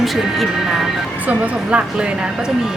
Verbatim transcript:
ชื้นอิ่มน้ำส่วนผสมหลักเลยนะก็จะมี